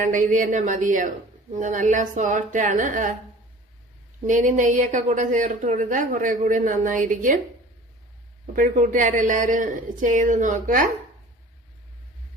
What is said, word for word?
ഇത് തന്നെ മതിയാവും. നല്ല സോഫ്റ്റ് ആണ്. ഇനി നെയ്യൊക്കെ കൂടെ ചേർത്ത് കൊടുത്താൽ കുറെ കൂടി നന്നായിരിക്കും. അപ്പോൾ കൂട്ടുകാരെല്ലാവരും ചെയ്ത് നോക്കുക.